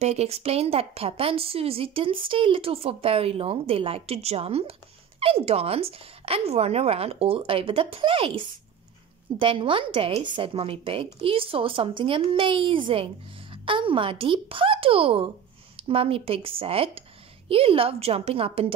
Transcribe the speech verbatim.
Peg explained that Peppa and Susie didn't stay little for very long. They liked to jump and dance and run around all over the place. Then one day, said Mummy Pig, you saw something amazing. A muddy puddle. Mummy Pig said, you love jumping up and down.